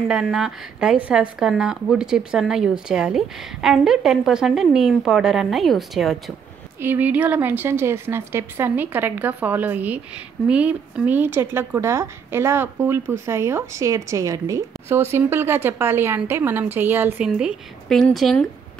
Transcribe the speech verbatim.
అన్న rice husk అన్న would chips అన్న యూజ్ చేయాలి and ten percent neem powder అన్న యూజ్ చేయవచ్చు. ఈ వీడియోలో మెన్షన్ చేసిన స్టెప్స్ అన్నీ కరెక్ట్గా ఫాలో అయ్యి మీ మీ చెట్లకు కూడా ఎలా పూలు పూసాయో షేర్ చేయండి. సో సింపుల్గా చెప్పాలి అంటే మనం చేయాల్సింది పించింగ్,